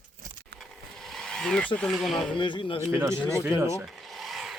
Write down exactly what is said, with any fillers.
Nie chcę tylko na, na, na zmierzyć.